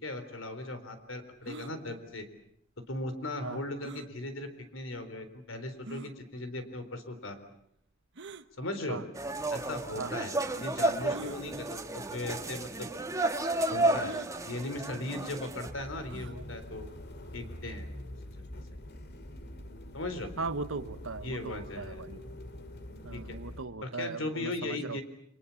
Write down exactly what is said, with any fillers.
है और चलाओगे जब हाथ पैर अकड़ेगा ना दर्द से, तो तुम उतना हाँ। होल्ड करके धीरे धीरे फेंकने नहीं जाओगे भाई, तुम पहले सोचोगे कितनी जल्दी अपने ऊपर से उतारो। समझ रहे अच्छा। हो? ऐसा होता है, ये जानबूझ के वो नहीं करते, तो ऐसे मतलब होता है। रियली में शरीर जब पकड़ता है ना और ये होता है तो फेंकते हैं उस जल्दी से। समझ रहे हो? हाँ वो तो होता है, ये वो तो वजह होता है है। भाई। हाँ, ठीक है, वो तो पर होता खैर है, जो भी वो हो, मैं यही समझ रहा ये हूँ।